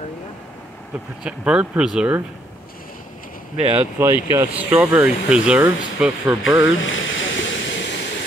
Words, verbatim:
The bird preserve. Yeah, it's like uh, strawberry preserves, but for birds.